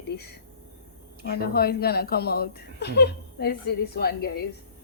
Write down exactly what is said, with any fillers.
this. I wonder how it's gonna come out. Let's see this one, guys.